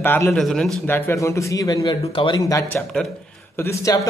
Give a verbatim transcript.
parallel resonance that we are going to see when we are covering that chapter. So this chapter